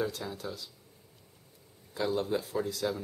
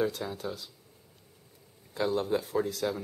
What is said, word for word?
There, Thanatos. Gotta love that forty-seven.